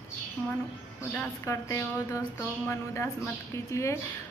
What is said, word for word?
मन उदास करते हो दोस्तों, मन उदास मत कीजिए।